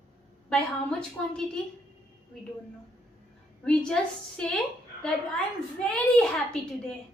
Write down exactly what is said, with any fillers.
By how much quantity? We don't know. We just say that I am very happy today.